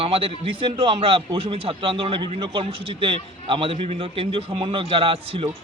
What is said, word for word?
আমাদের রিসেন্টও আমরা পৌষমী ছাত্র আন্দোলনের বিভিন্ন কর্মসূচিতে আমাদের বিভিন্ন কেন্দ্রীয় সমন্বয়ক যারা ছিল